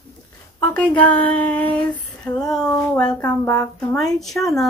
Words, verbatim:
Okay guys, hello, welcome back to my channel.